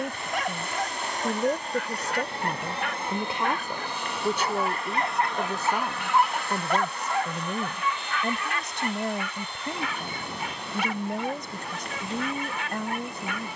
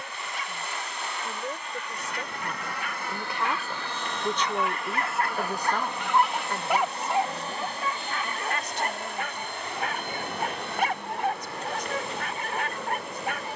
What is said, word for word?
He lived with his stepmother in the castle, which lay east of the sun and west of the moon, and he was to marry a pretty girl, and her nose which was three ells long.